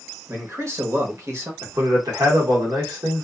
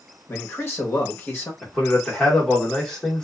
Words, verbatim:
When Chris awoke, he saw... I put it at the head of all the nice things.